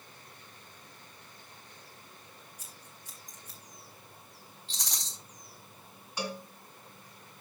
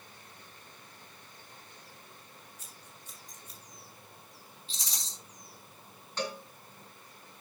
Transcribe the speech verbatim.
(no speech)